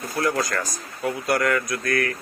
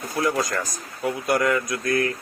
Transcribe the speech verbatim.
ফুলে বসে আছে। কবুতরের যদি